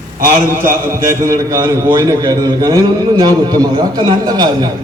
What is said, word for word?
ആളുകൾ കയറ്റി നടക്കാനും കോയിനെ കയറ്റി നടക്കാനും അതിനൊന്നും ഞാൻ കുറ്റം പറയും. അതൊക്കെ നല്ല കാര്യമാണ്.